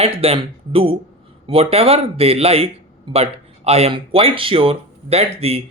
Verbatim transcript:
let them do whatever they like, but I am quite sure that the